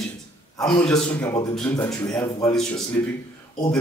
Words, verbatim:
I'm not just talking about the dream that you have while you're sleeping, or the